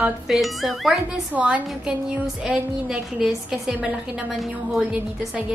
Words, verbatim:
outfit. So, for this one, you can use any necklace kasi malaki naman yung hole niya dito sa gitna.